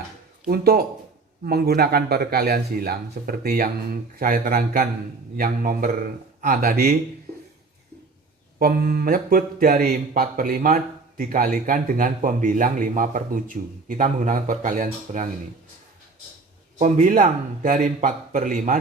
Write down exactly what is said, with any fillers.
Untuk menggunakan perkalian silang seperti yang saya terangkan yang nomor A tadi, penyebut dari empat per lima dikalikan dengan pembilang lima per tujuh. Kita menggunakan perkalian seperti ini. Pembilang dari empat per lima